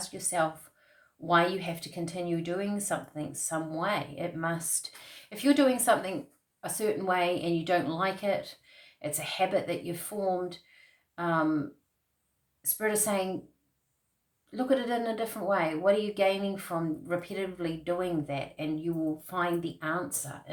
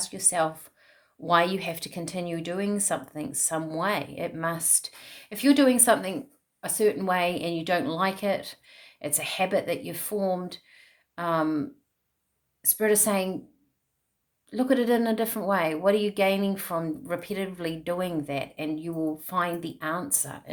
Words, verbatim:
ask yourself why you have to continue doing something some way. It must, if you're doing something a certain way and you don't like it, it's a habit that you've formed, um, Spirit is saying, look at it in a different way. What are you gaining from repetitively doing that? And you will find the answer